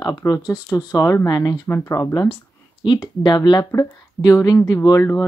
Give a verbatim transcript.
approaches to solve management problems it developed during the World War